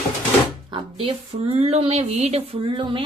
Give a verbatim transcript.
அப்படியே ஃபுல்லுமே வீடு ஃபுல்லுமே